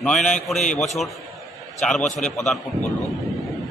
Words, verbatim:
নয় নয় করে এবছর চার বছরে পদার্পণ করলো।